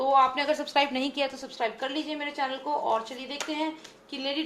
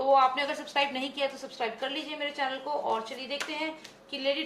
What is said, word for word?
तो आपने अगर सब्सक्राइब नहीं किया तो सब्सक्राइब कर लीजिए मेरे चैनल को। और चलिए देखते हैं कि लेडी